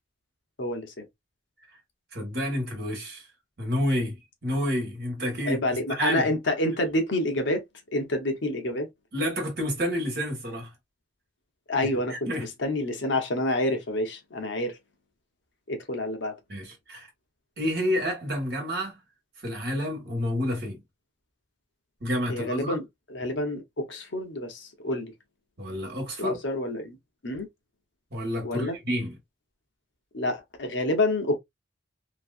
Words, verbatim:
هو اللي سام. صدقني انت الغش. نو واي نو واي، انت عيب اكيد عليك، ما انا استحاله. انت انت اديتني الاجابات، انت اديتني الاجابات. لا انت كنت مستني اللسان الصراحه. ايوه انا كنت مستني اللسان عشان انا عارف يا باشا، انا عارف. ادخل على اللي بعده. ماشي. ايه هي اقدم جامعه في العالم وموجوده فين؟ جامعه هي الازهر غالبا غالبا اوكسفورد، بس قول لي. ولا اوكسفورد الازهر ولا ايه؟ أمم؟ ولا ولا. كولومبين؟ لا غالبا